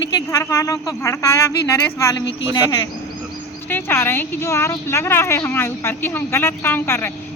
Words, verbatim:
के घर वालों को भड़काया भी नरेश वाल्मीकि ने है। चाह रहे हैं कि जो आरोप लग रहा है हमारे ऊपर कि हम गलत काम कर रहे हैं,